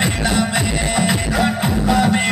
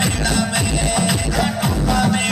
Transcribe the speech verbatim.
(no speech)